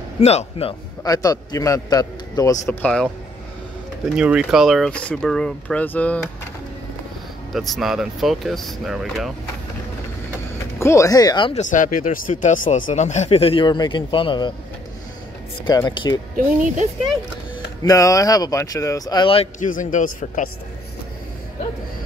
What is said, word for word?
No, no. I thought you meant that there was the pile. The new recolor of Subaru Impreza. That's not in focus. There we go. Cool. Hey, I'm just happy there's two Teslas, and I'm happy that you were making fun of it. It's kind of cute. Do we need this guy? No, I have a bunch of those. I like using those for custom. Okay.